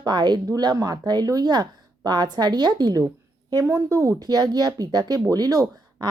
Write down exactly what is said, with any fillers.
পায়ের ধুলা মাথায় লইয়া পা ছাড়িয়া দিল। হেমন্ত উঠিয়া গিয়া পিতাকে বলিল,